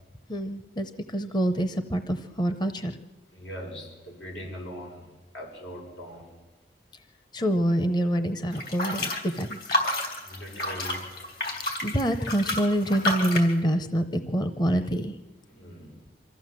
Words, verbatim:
Hmm, that's because gold is a part of our culture. Yes, the beading alone absorbed tone. True, Indian weddings are golden, depends. Literally. But culturally driven demand does not equal quality.